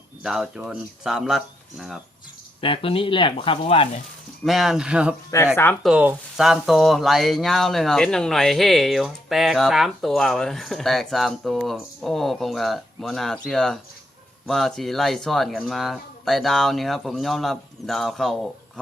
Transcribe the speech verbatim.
ดาวโจนสามลัดนะครับแตกตัวนี้แรกบ่ครับเมื่อวานเนี่ยแม่นครับแตกสามตัวสามตัวไหลเงาเลยครับเห็นหนึ่งหน่อยเฮ่อยู่แตกสามตัวแตกสามตัวโอ้ผมก็บ่น่าเชื่อว่าสีไล่ซ้อนกันมาแต่ดาวนี่ครับผมยอมรับดาวเข้า